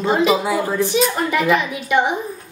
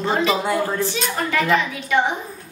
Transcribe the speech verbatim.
തോന്നാൻ ഒരു